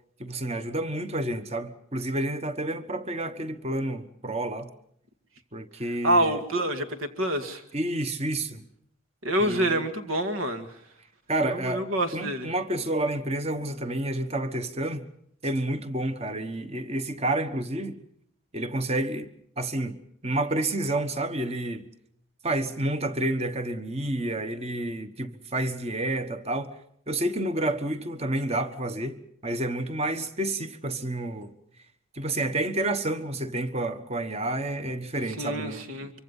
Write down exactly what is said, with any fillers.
Tipo assim, ajuda muito a gente, sabe? Inclusive, a gente tá até vendo para pegar aquele plano Pro lá, Ah, o porque. Plus, G P T Plus? Isso, isso. Eu usei, ele é muito E, bom, mano. cara, Eu, eu é, gosto um- dele. uma pessoa lá na empresa usa também, e a gente tava testando. É muito bom, cara. E, e- esse cara, inclusive, ele consegue, assim, uma precisão, sabe? Ele faz, monta treino de academia, ele, tipo, faz dieta tal. Eu sei que no gratuito também dá para fazer, mas é muito mais específico, assim, o. Tipo assim, até a interação que você tem com a, com a I A é, é diferente, sabe? Sim, sim.